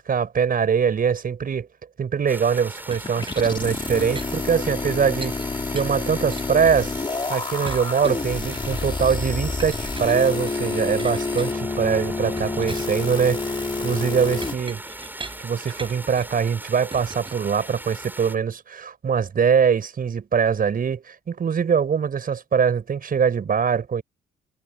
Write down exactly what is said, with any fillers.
ficar pé na areia ali, é sempre, sempre legal, né? Você conhecer umas praias mais diferentes, porque assim, apesar de ter uma tantas praias, aqui onde eu moro tem um total de vinte e sete praias, ou seja, é bastante praia para estar conhecendo, né? Inclusive, a vez que, que você for vir para cá, a gente vai passar por lá para conhecer pelo menos umas dez, quinze praias ali. Inclusive, algumas dessas praias tem que chegar de barco.